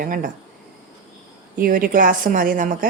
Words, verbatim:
കണ്ടോ, ഈ ഒരു ഗ്ലാസ് മതി നമുക്ക്